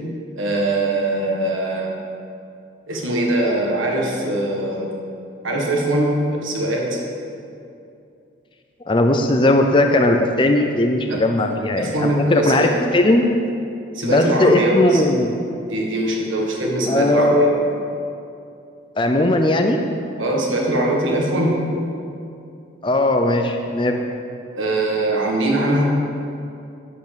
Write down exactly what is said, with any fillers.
آه اسمه ايه ده؟ عارف آه عارف اف واحد السباقات. انا بص زي ما قلت لك، انا الاسامي تلاقيني مش مجمع فيها، اف يعني انا واحد ممكن اكون عارف سباقات الفيلم سباقات بس العربيات. اسمه. دي دي مش ده مش فيلم سباقات العربيات. آه عموما يعني. اه سباقات العربيات الاف واحد. اه ماشي ماشي. آه عاملين عنها